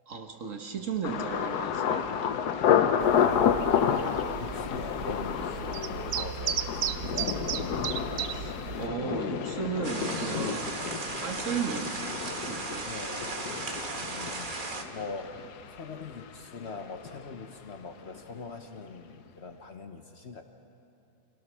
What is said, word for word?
어, 저는 시중 된장을 좋아했어요. 어, 육수는 깔끔히 뭐 소고기 육수나 뭐 채소 육수나 뭐 그런 선호하시는 그런 방향이 있으신가요?